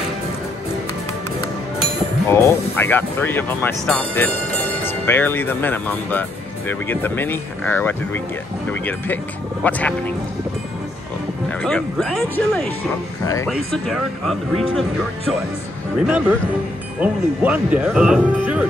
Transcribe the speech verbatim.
Oh, I got three of them. I stopped it. It's barely the minimum, but did we get the mini, or what did we get? Did we get a pick? What's happening? Oh, there we go. Congratulations! Okay. Place a derrick on the region of your choice. Remember, only one derrick. Uh, sure,